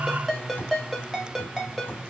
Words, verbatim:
(no speech)